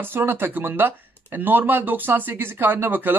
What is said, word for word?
Barcelona takımında normal doksan sekizi haline bakalım.